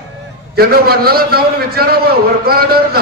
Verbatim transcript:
त्यांना वडिलांना जाऊन विचारावं वर्क ऑर्डर